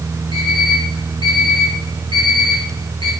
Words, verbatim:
(no speech)